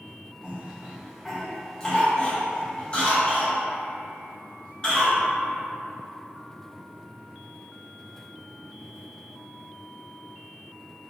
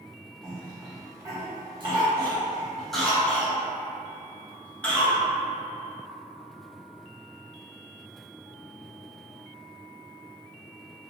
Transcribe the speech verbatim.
(no speech)